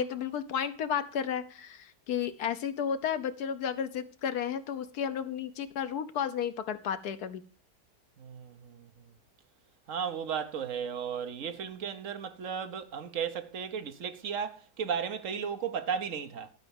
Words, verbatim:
ये तो बिल्कुल पॉइंट पे बात कर रहा है कि ऐसे ही तो होता है, बच्चे लोग अगर जिद कर रहे हैं तो उसके हम लोग नीचे का रूट कॉज नहीं पकड़ पाते हैं कभी। हम्म, हम्म, हम्म। हाँ वो बात तो है। और ये फिल्म के अंदर मतलब हम कह सकते हैं कि डिसलेक्सिया के बारे में कई लोगों को पता भी नहीं था।